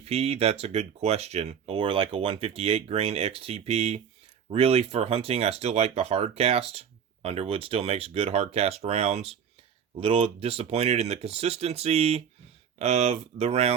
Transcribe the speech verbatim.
P, that's a good question. Or like a one fifty-eight grain X T P. Really, for hunting, I still like the hardcast. Underwood still makes good hardcast rounds. A little disappointed in the consistency of the round.